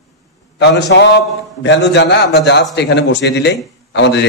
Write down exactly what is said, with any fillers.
তাহলে সব ভ্যালু জানা আমরা জাস্ট এখানে বসিয়ে দিলেই আমাদের